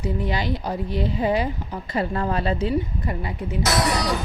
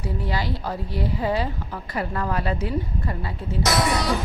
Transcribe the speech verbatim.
दिन आई और ये है खरना वाला दिन। खरना के दिन